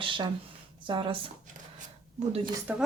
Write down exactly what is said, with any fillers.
Ще зараз буду діставати.